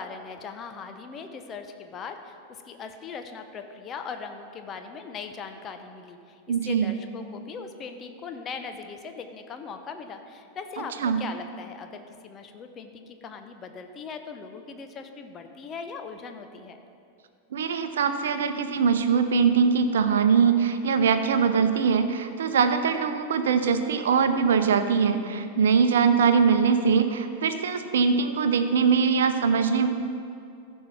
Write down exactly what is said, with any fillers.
कारण है, जहां हाल ही में रिसर्च के बाद उसकी असली रचना प्रक्रिया और रंगों के बारे में नई जानकारी मिली। इससे जी। दर्शकों को भी उस पेंटिंग को नए नज़रिए से देखने का मौका मिला। वैसे अच्छा। आपको क्या लगता है, अगर किसी मशहूर पेंटिंग की कहानी बदलती है तो लोगों की दिलचस्पी बढ़ती है या उलझन होती है? मेरे हिसाब से अगर किसी मशहूर पेंटिंग की कहानी या व्याख्या बदलती है, तो ज्यादातर लोगों को दिलचस्पी और भी बढ़ जाती है। नई जानकारी मिलने से फिर से उस पेंटिंग को देखने में या समझने